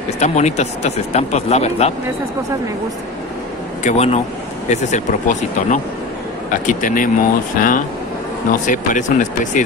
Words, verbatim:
Están bonitas estas estampas, la verdad. Esas cosas me gustan. Qué bueno, ese es el propósito, ¿no? Aquí tenemos, ¿eh? no sé, parece una especie